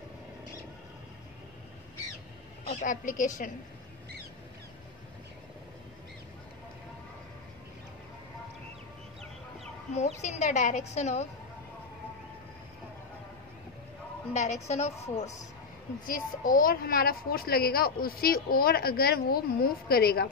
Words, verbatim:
of application. Moves in the direction of direction of force, जिस ओर हमारा force लगेगा उसी ओर अगर वो मूव करेगा